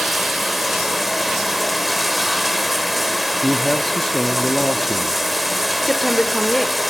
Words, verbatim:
He has sustained the lawsuit. September twenty-eighth.